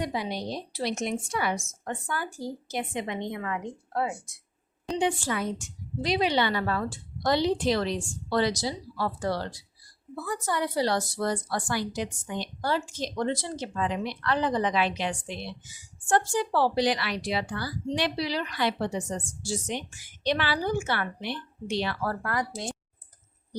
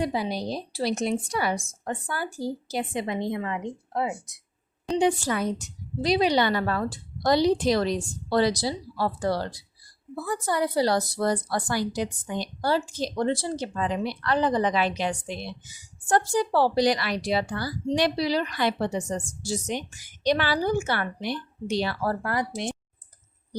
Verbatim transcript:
बने ये twinkling stars और साथ ही कैसे बनी हमारी अर्थ। In this slide we will learn about early theories origin of the earth. बहुत सारे फिलोसफर्स और साइंटिस्ट्स ने अर्थ के ओरिजिन के बारे में अलग अलग आइडियाज़ दिए। सबसे पॉपुलर आइडिया था नेबुलर हाइपोथेसिस, जिसे इमानुएल कांट ने दिया और बाद में